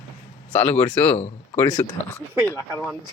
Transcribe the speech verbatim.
চালু করছো করিছো তো